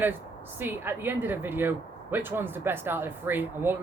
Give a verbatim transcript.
see at the end of the video which one's the best out of the three and what